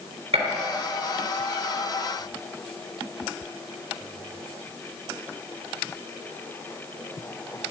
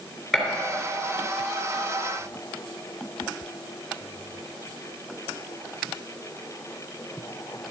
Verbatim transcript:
(no speech)